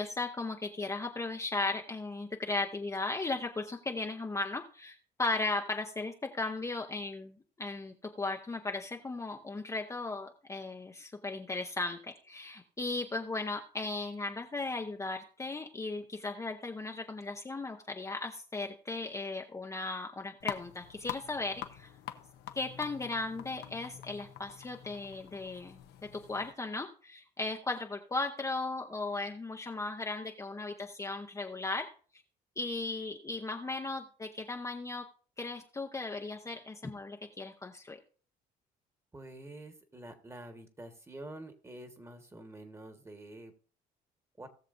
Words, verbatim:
O sea, como que quieras aprovechar, eh, tu creatividad y los recursos que tienes a mano para para hacer este cambio en en tu cuarto. Me parece como un reto, eh, superinteresante. Y, pues, bueno, en aras de ayudarte y quizás de darte alguna recomendación, me gustaría hacerte, eh, una unas preguntas. Quisiera saber qué tan grande es el espacio de de de tu cuarto, ¿no? ¿Es cuatro por cuatro o es mucho más grande que una habitación regular? Y y más o menos, ¿de qué tamaño crees tú que debería ser ese mueble que quieres construir? Pues, la la habitación es más o menos de